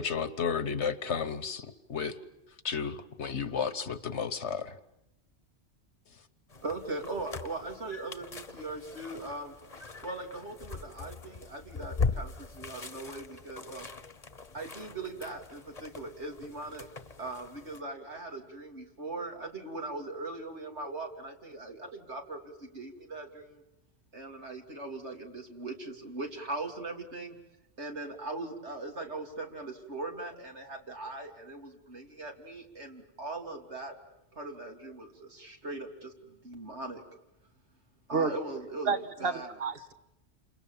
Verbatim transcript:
authority that comes with you when you walk with the Most High. Okay. Oh, well, I saw your other P T Rs too. Um, well, like the whole thing with the eye thing, I think that kind of puts me out of no way because uh, I do believe that in particular is demonic. Um, because like I had a dream before. I think when I was early, early in my walk, and I think I, I think God purposely gave me that dream. And then I think I was like in this witch's witch house and everything. And then I was, uh, it's like I was stepping on this floor mat and it had the eye and it was blinking at me. And all of that part of that dream was just straight up just demonic. Uh, it was, it was bad.